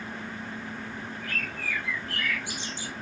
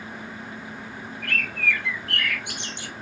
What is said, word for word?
(no speech)